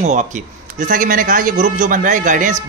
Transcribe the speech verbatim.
हो आपकी। जैसा कि मैंने कहा ये ग्रुप जो बन रहा है गाइडेंस